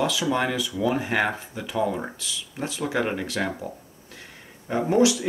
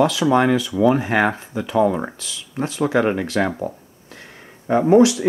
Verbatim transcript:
plus or minus one half the tolerance. Let's look at an example. Uh, most